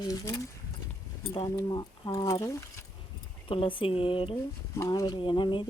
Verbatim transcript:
ఐదు, దానిమ్మ ఆరు, తులసి ఏడు, మామిడి ఎనిమిది,